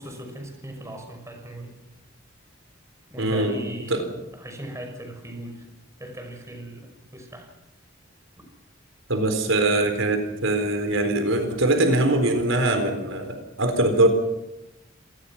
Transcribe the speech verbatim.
مسلسل كان ستين في العاصمة بتاعت نيويورك، مم. وتلاقي ط- عايشين حياة الخيول، يركب الخيل ويسرح. طب بس آه، كانت آه، يعني قلت ان هم بيقولوا انها من آه، اكتر الدول